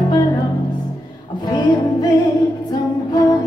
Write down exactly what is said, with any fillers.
balance of ihrem Weg zum Horizont.